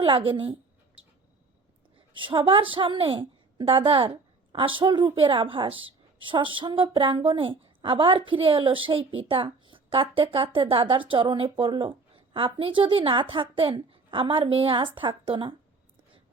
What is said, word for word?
লাগেনি। সবার সামনে দাদার আসল রূপের আভাস। সৎসঙ্গ প্রাঙ্গণে আবার ফিরে এলো সেই পিতা, কাঁদতে কাঁদতে দাদার চরণে পড়ল। আপনি যদি না থাকতেন আমার মেয়ে আজ থাকতো না।